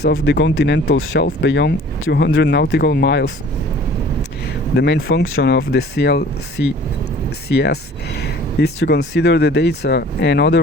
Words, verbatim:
of the continental shelf beyond two hundred nautical miles. The main function of the C L C S is to consider the data and other